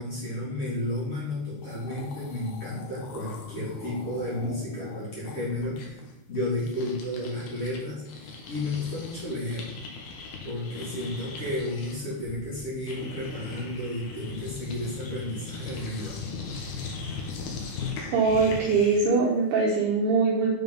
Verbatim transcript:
considero melómano totalmente, me encanta cualquier tipo de música, cualquier género. Yo disfruto de las letras y me gusta mucho leer, porque siento que uno se tiene que seguir preparando y tiene que seguir ese aprendizaje de vida. Oh, que eso me parece muy, muy